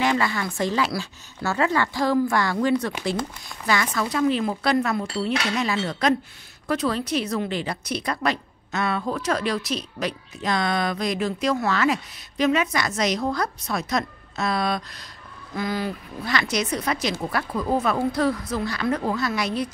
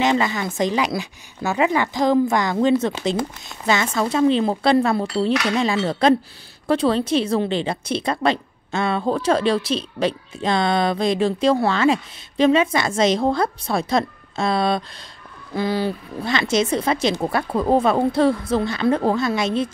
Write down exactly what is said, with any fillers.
em là hàng sấy lạnh này. Nó rất là thơm và nguyên dược tính. Giá sáu trăm nghìn một cân và một túi như thế này là nửa cân. Cô chú anh chị dùng để đặc trị các bệnh, à, hỗ trợ điều trị bệnh à, về đường tiêu hóa này, viêm loét dạ dày, hô hấp, sỏi thận, à, um, hạn chế sự phát triển của các khối u và ung thư. Dùng hãm nước uống hàng ngày như